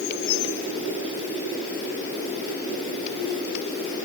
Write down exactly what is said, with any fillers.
(no speech)